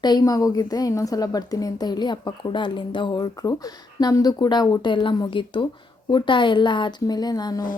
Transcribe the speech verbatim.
Time ಆಗೋಗಿದೆ, ಇನ್ನೊಂದು ಸಲ ಬರ್ತೀನಿ ಅಂತ ಹೇಳಿ ಅಪ್ಪ ಕೂಡ ಅಲ್ಲಿಂದ ಹೊರಟರು. ನಮ್ಮದು ಕೂಡ ಊಟ ಎಲ್ಲ ಮುಗೀತು. ಊಟ ಎಲ್ಲ ಆದಮೇಲೆ ನಾನು